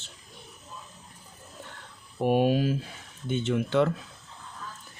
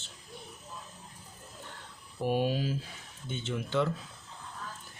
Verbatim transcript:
un disyuntor